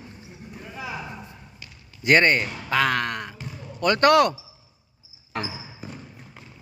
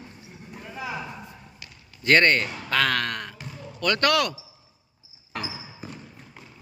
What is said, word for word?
Jere, pa. Ulto.